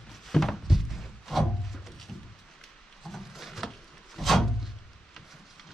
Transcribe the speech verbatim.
(no speech)